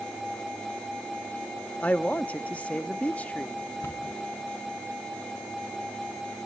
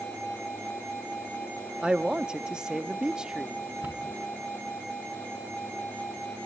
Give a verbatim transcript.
I wanted to save the beech tree.